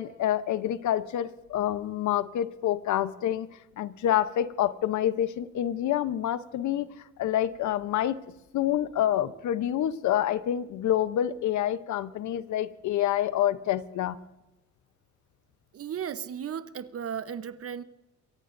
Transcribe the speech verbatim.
uh, agriculture, um, market forecasting, and traffic optimization. India must be uh, like uh, might soon uh, produce, uh, I think, global A I companies like A I or Tesla. Yes, youth uh, entrepreneurs